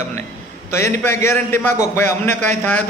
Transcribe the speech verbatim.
તમને તો એની પાસે ગેરંટી માગો કે ભાઈ અમને કાંઈ થાય તો